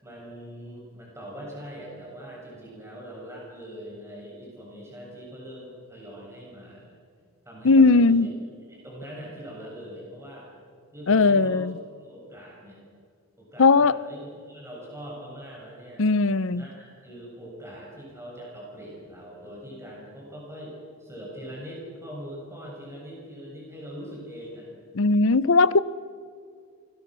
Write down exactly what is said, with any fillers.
มัน มันตอบว่าใช่อะ แต่ว่าจริง ๆ แล้วเราละเลยใน information ที่เขาเริ่มทยอยให้มา ทำใหอื้เราเกิดเนี่ย ม ไอ้ตรงนั้นน่ะที่เราละเลย เพราะว่าด้วยความที่เราเออ โอกาสเนี่ย โอกเพาสราะ แบบ เฮ้ย เมื่อเราชอบมาก ๆ แล้วเนี่ย อืนั่นม คือโอกาสที่เขาจะเอาเปรียบเรา โดยที่การเขาค่อย ๆ เสิร์ฟทีละนิด ข้อมูลป้อนทีละนิด ๆ ให้เรารู้สึกเองอะ อืม เพราะว่าพวก